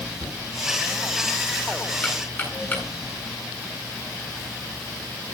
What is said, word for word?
(no speech)